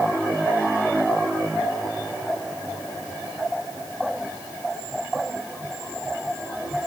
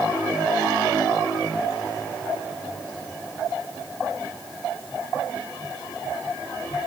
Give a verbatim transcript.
(no speech)